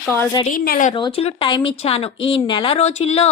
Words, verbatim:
Already నెల రోజులు time ఇచ్చాను. ఈ నెల రోజుల్లో